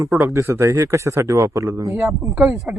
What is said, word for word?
Product दिसत आहे हे कशासाठी वापरलं तुम्ही? हे आपण कळीसाठी